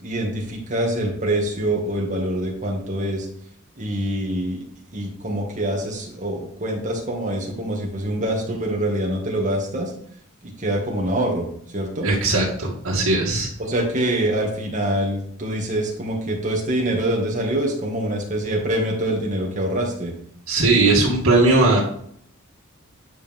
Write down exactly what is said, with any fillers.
identificas el precio o el valor de cuánto es y, y como que haces o cuentas como eso como si fuese un gasto, pero en realidad no te lo gastas y queda como un ahorro, ¿cierto? Exacto, así es. O sea que al final tú dices como que todo este dinero de dónde salió es como una especie de premio a todo el dinero que ahorraste. Sí, es un premio a,